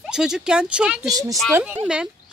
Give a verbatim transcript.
Çocukken çok düşmüştüm. Ben